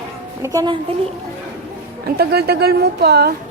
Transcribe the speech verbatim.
Halika na, dali. Ang tagal-tagal mo pa.